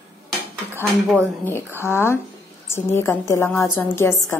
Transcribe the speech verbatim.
khan bol ni kha chini kan telanga chon gas kan